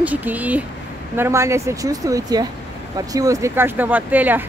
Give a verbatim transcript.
И нормально себя чувствуете. Вообще возле каждого отеля